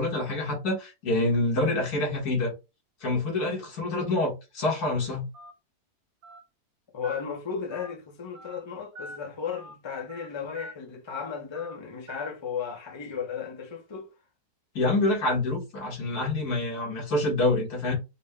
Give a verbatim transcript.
لك على حاجة حتى يعني الدوري الأخير إحنا فيه ده، كان المفروض الأهلي يتخصم له ثلاث نقط، صح والّا مش صح؟ هو المفروض الأهلي يتخصم له ثلاث نقط، بس حوار تعديل اللوائح اللي اتعمل ده م مش عارف هو حقيقي والّا لأ، أنت شُفته؟ يا عم بيقول لك عدّلوه ف عشان الأهلي ما ي ما يخسرش الدوري، أنت فاهم؟